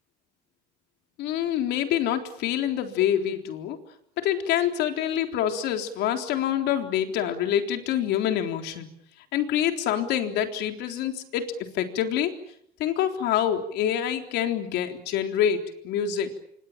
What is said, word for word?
Mm, maybe not feel in the way we do, but it can certainly process vast amount of data related to human emotion and create something that represents it effectively. Think of how A I can get, generate music